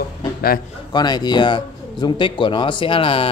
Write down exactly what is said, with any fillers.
Đây, con này thì uh, dung tích của nó sẽ là